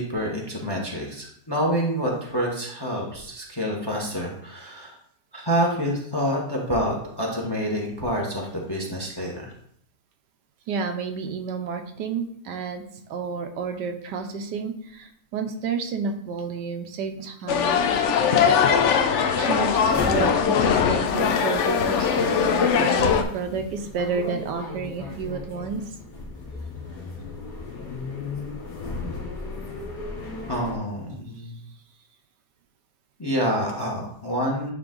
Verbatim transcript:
deeper into metrics. Knowing what works helps scale faster. Have you thought about automating parts of the business later? Yeah, maybe email marketing, ads, or order processing. Once there's enough volume, save time, keeps uh, quality control because building a single product is better than offering a few at once. Um, yeah, uh, one